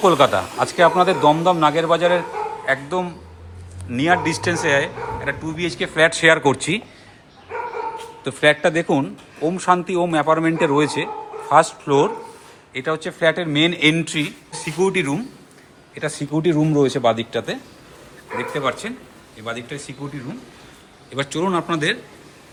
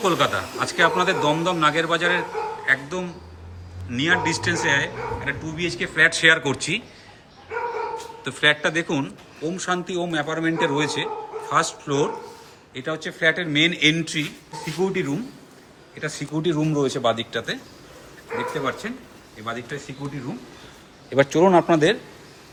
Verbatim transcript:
কলকাতা। আজকে আপনাদের দমদম নাগের বাজারের একদম নিয়ার ডিস্টেন্সে একটা টু বিএইচকে ফ্ল্যাট শেয়ার করছি। তো ফ্ল্যাটটা দেখুন, ওম শান্তি ওম অ্যাপার্টমেন্টে রয়েছে, ফার্স্ট ফ্লোর। এটা হচ্ছে ফ্ল্যাটের মেন এন্ট্রি, সিকিউরিটি রুম। এটা সিকিউরিটি রুম রয়েছে বাদিকটাতে, দেখতে পাচ্ছেন এই বাদিকটায় সিকিউরিটি রুম। এবার চলুন আপনাদের